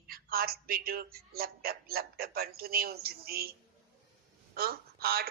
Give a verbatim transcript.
Heart beat lub dub lub dub అంటూనే ఉంటుంది. Heart